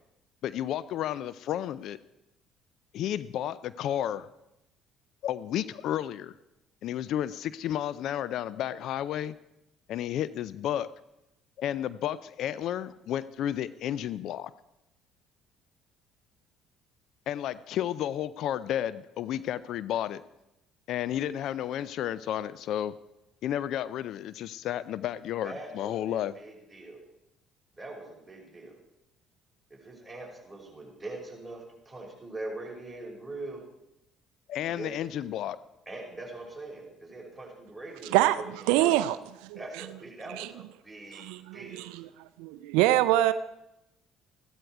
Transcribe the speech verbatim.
But you walk around to the front of it, he had bought the car a week earlier, and he was doing sixty miles an hour down a back highway, and he hit this buck, and the buck's antler went through the engine block and like killed the whole car dead a week after he bought it. And he didn't have no insurance on it, so he never got rid of it. It just sat in the backyard my whole life. Big deal. That was a big deal. If his antlers were dense enough to punch through that radiator grill. And the engine block. And that's what I'm saying. Because he had to punch through the radiator. God damn. That's a big, that was a big deal. Yeah, what?